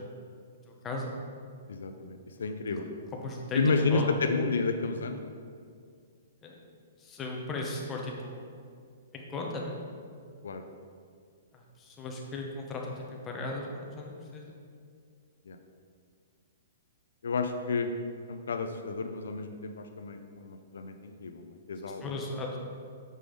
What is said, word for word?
Na tua casa? Exatamente, isso é incrível. Copas de Tu Tetris, imaginas LOL. até um dia daqueles anos? Eh, se o preço for, tipo, em conta, né, Claro, há pessoas que contratam tempo em pagadas, já já não precisa. yeah. Eu acho que é um bocado assustador, mas ao mesmo tempo acho também que é uma ferramenta incrível, porque tens Se for algo usado